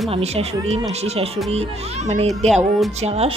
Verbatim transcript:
মামি শাশুড়ি, মাসি শাশুড়ি, মানে দেওর, যা